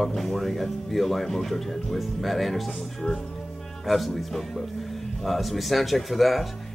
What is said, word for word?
in the morning at the Alliant Moto tent with Matt Anderson, which we're absolutely thrilled about. Uh, so we sound checked for that,